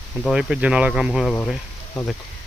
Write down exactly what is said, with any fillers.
ਹੁਣ ਤਾਂ ਇਹ ਭੇਜਣ ਵਾਲਾ ਕੰਮ ਹੋਇਆ ਬਾਰੇ ਆ ਦੇਖੋ।